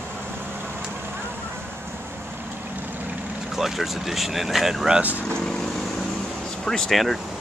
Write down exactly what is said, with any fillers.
It's collector's edition in the headrest. It's pretty standard.